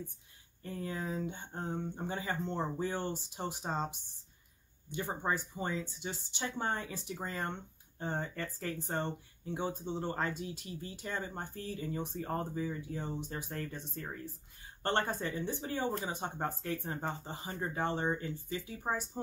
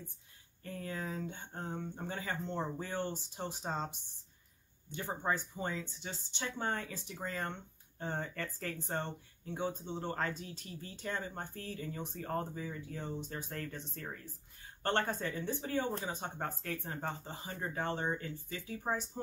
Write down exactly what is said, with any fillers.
And um, I'm gonna have more wheels, toe stops, different price points. Just check my Instagram uh, at Skate and Sew and go to the little I G T V tab in my feed and you'll see all the videos. They're saved as a series. But like I said, in this video, we're gonna talk about skates in about the one hundred dollar and fifty price point.